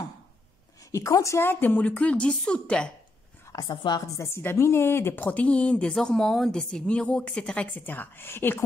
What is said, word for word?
Il contient des molécules dissoutes, à savoir des acides aminés, des protéines, des hormones, des sels minéraux, et cetera, et cetera. Il